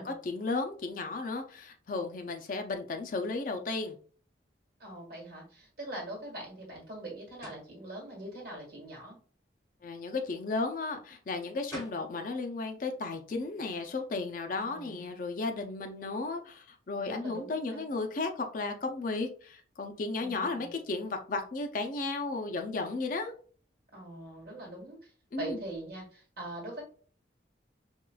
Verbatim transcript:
Có chuyện lớn, chuyện nhỏ nữa, thường thì mình sẽ bình tĩnh xử lý đầu tiên. Ồ, vậy hả? Tức là đối với bạn thì bạn phân biệt như thế nào là chuyện lớn và như thế nào là chuyện nhỏ? À, những cái chuyện lớn á, là những cái xung đột mà nó liên quan tới tài chính nè, số tiền nào đó Ừm, nè, rồi gia đình mình nữa, rồi ảnh rất là hưởng đúng tới những ha. cái người khác hoặc là công việc. Còn chuyện nhỏ nhỏ là mấy Ừm, cái chuyện vặt vặt như cãi nhau, giận giận vậy đó. ồ, rất là đúng. Vậy Ừm. thì nha, à, đối với